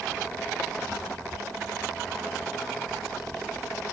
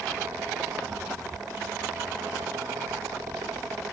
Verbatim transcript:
(no speech)